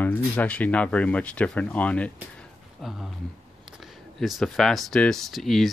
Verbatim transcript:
There's actually not very much different on it. Um, it's the fastest, easiest